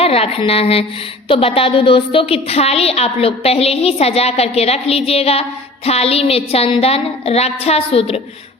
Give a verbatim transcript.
रखना है। तो बता दूं दोस्तों कि थाली आप लोग पहले ही सजा करके रख लीजिएगा। थाली में चंदन, रक्षा सूत्र